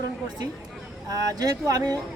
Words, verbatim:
করছি যেহেতু আমি